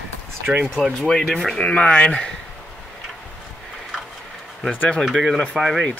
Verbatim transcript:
This drain plug's way different than mine. And it's definitely bigger than a five eighths.